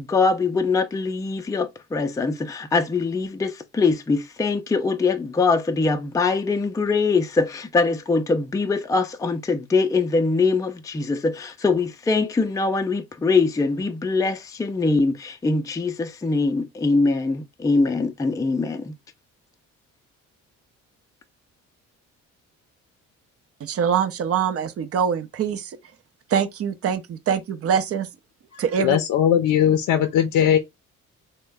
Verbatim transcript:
God, we would not leave your presence. As we leave this place, we thank you, oh dear God, for the abiding grace that is going to be with us on today in the name of Jesus. So we thank you now and we praise you and we bless your name. In Jesus' name, amen, amen, and amen. And shalom, shalom, as we go in peace. Thank you, thank you, thank you. Blessings to everyone. Bless all of you. Have a good day.